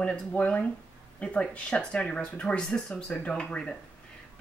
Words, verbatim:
When it's boiling, it like shuts down your respiratory system, so don't breathe it.